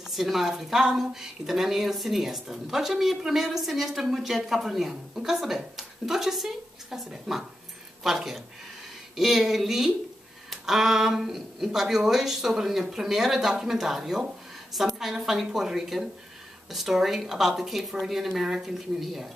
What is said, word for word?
cinema africano e também é cineasta. Então, a minha primeira cineasta mulher capricorniana. Não quer saber. Então, sim, não quer saber. Mas, qualquer. E ali, um, um papel hoje sobre o meu primeiro documentário, Some Kind of Funny Puerto Rican, a story about the Cape Verdean American community here.